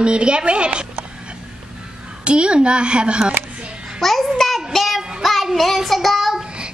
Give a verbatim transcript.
Need to get rich. Do you not have a home? Wasn't that there five minutes ago?